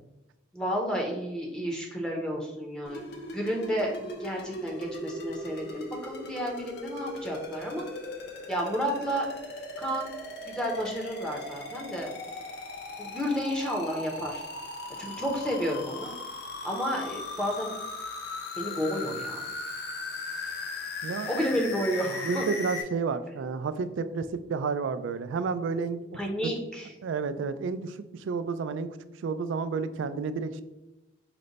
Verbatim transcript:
Vallahi iyi iyi, şükürler olsun ya. Gül'ün de gerçekten geçmesine sevindim. Bakalım diğer birimde ne yapacaklar ama ya Murat'la Kaan güzel başarırlar zaten de Gül de inşallah yapar. Çünkü çok seviyorum onu. Ama bazen beni boğuyor ya. Ya O bile beni boğuyor. Gül'de biraz şey var. e, hafif depresif bir hal var böyle. Hemen böyle en Panik. evet evet en düşük bir şey olduğu zaman, en küçük bir şey olduğu zaman böyle kendine direkt